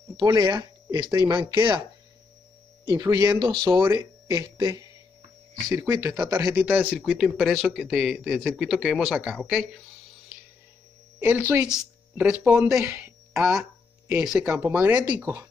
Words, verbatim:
polea, este imán queda influyendo sobre este circuito, esta tarjetita de circuito impreso que, de, del circuito que vemos acá, ¿ok? El switch responde a ese campo magnético,